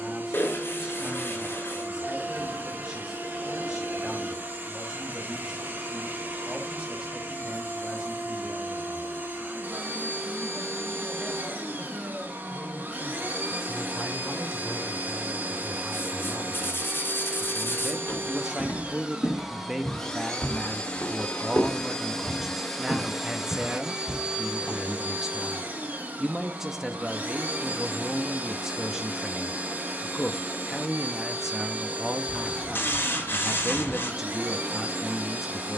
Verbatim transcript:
He was trying to pull with him. Big fat man who was all but unconscious. Now, Aunt Sarah, he will end the next one. You might just as well wait to go home on the excursion train. Of course, Harry and Aunt Sarah were all packed up and had very little to do at Aunt Emily's before